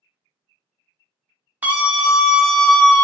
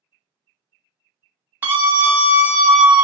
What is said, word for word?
(no speech)